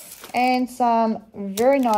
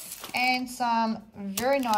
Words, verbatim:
And some very nice